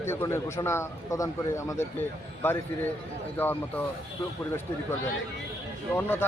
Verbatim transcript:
জাতীয়করণের ঘোষণা প্রদান করে আমাদেরকে বাড়ি ফিরে যাওয়ার মতো পরিবেশ তৈরি করবেন। অন্যথা